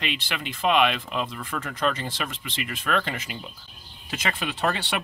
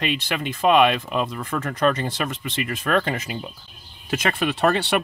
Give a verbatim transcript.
page seventy-five of the Refrigerant Charging and Service Procedures for Air Conditioning book. To check for the target sub